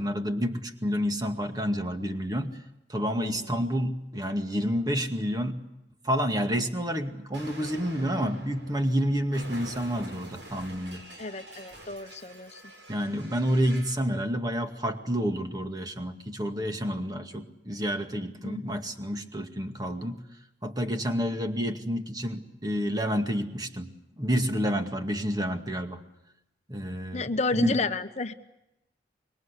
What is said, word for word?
Arada bir buçuk milyon insan farkı anca var, bir milyon. Tabii ama İstanbul yani yirmi beş milyon falan, yani resmi olarak on dokuz yirmi milyon ama büyük ihtimal yirmi yirmi beş milyon insan vardır orada tahminimce. Evet evet, doğru söylüyorsun. Yani ben oraya gitsem herhalde bayağı farklı olurdu orada yaşamak. Hiç orada yaşamadım, daha çok ziyarete gittim. Maksimum üç dört gün kaldım. Hatta geçenlerde bir etkinlik için e, Levent'e gitmiştim. Bir sürü Levent var. Beşinci Levent'ti galiba. Ee, Dördüncü Levent'e.